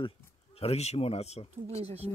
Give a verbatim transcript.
저렇게 심어놨어. 두 분이서 심어.